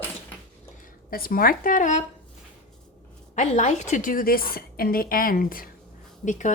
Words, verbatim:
Let's mark that up. I like to do this in the end because